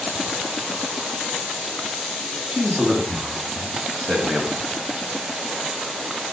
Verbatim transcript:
"She's a little," said Will.